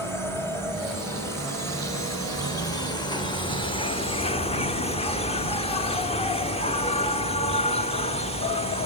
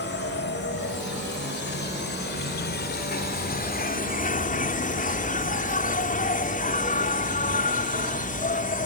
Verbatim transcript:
(no speech)